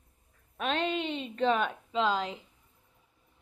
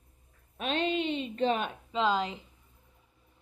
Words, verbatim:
I got by.